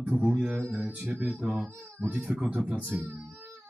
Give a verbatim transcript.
Motywuje Ciebie do modlitwy kontemplacyjnej.